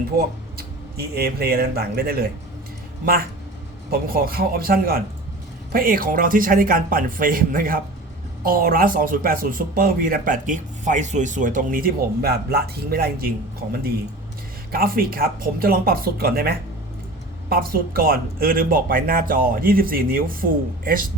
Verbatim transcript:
พวก อี เอ Play อะไรต่างๆได้ได้เลยมาผมขอเข้าออปชั่นก่อนพระเอกของเราที่ใช้ในการปั่นเฟรมนะครับ Aura สองพันแปดสิบ Super วี แรม แปดกิกะไบต์ไฟสวยๆตรงนี้ที่ผมแบบละทิ้งไม่ได้จริงๆของมันดีกราฟิกครับผมจะลองปรับสุดก่อนได้ไหมปรับสุดก่อนเออลืมบอกไปหน้าจอยี่สิบสี่นิ้ว Full เอช